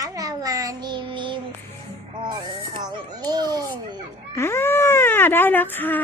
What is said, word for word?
เรามารีวิวของของเล่นอ่าได้แล้วค่ะ